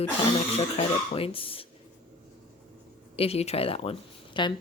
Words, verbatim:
ten extra credit points if you try that one. Okay.